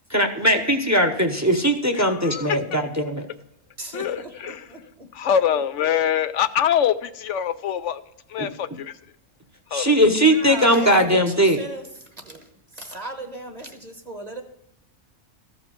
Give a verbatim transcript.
Can I, Mac, P T R the picture. If she think I'm thick, Mac, goddamn it. Hold on, man. I, I don't want P T R on full, but man, fuck it. She, if she think I'm goddamn thick. Solid damn messages for a little.